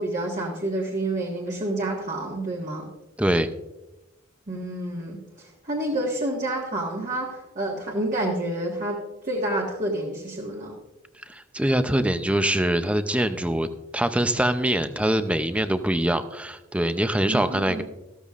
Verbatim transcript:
比较想去的是因为那个圣家堂，对吗？对。嗯，它那个圣家堂，它呃，它你感觉它最大的特点是什么呢？最佳特点就是它的建筑，它分三面，它的每一面都不一样。对，你很少看到一个，嗯